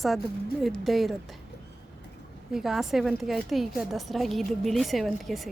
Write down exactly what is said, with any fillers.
ಅದು ಇದ್ದೇ ಇರುತ್ತೆ. ಈಗ ಆ ಸೇವಂತಿಗೆ ಆಯಿತು, ಈಗ ದಸರಾಗೆ ಇದು ಬಿಳಿ ಸೇವಂತಿಗೆ ಸಿಗುತ್ತೆ.